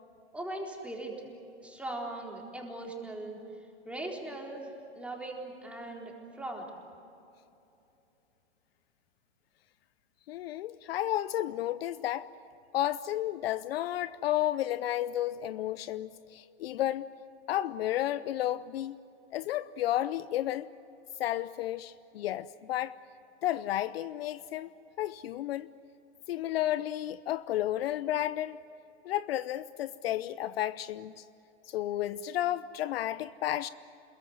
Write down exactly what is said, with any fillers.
Owen's spirit, strong, emotional, rational, loving, and flawed. Hmm. I also noticed that Austen does not uh, villainize those emotions. Even a mirror Willoughby is not purely evil, selfish, yes, but the writing makes him a human. Similarly, a colonel Brandon represents the steady affections. So instead of dramatic passion,